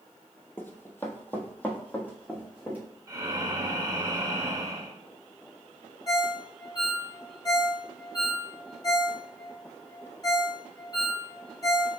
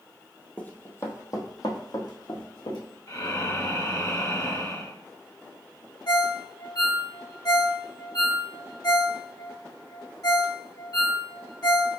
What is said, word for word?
(no speech)